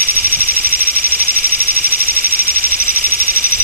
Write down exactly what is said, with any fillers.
(no speech)